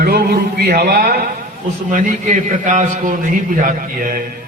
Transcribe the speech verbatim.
लोभ रूपी हवा उस मणि के प्रकाश को नहीं बुझाती है।